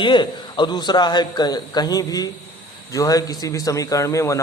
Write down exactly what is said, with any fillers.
ये और दूसरा है कहीं भी जो है किसी भी समीकरण में वन